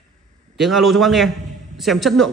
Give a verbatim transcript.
Tiếng alo cho bác nghe xem chất lượng